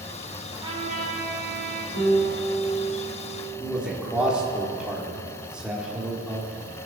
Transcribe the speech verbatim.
With a cross through the heart. Is that hollow up?